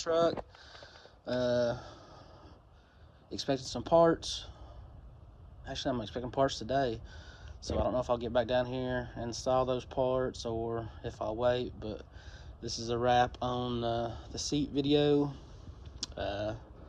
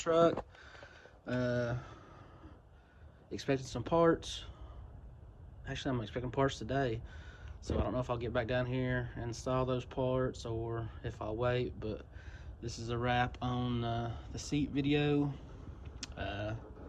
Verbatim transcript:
truck. Uh, expecting some parts. Actually, I'm expecting parts today, so I don't know if I'll get back down here and install those parts or if I'll wait. But this is a wrap on uh, the seat video. Uh,